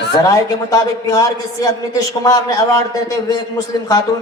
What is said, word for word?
जराये के मुताबिक बिहार के सीएम नीतीश कुमार ने अवार्ड देते हुए एक मुस्लिम खातून